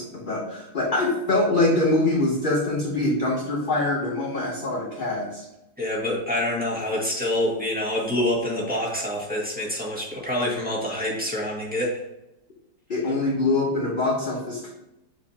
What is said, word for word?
about. Like I felt like the movie was destined to be a dumpster fire the moment I saw the cast. Yeah, but I don't know how it still, you know, it blew up in the box office, made so much, probably from all the hype surrounding it. It only blew up in the box office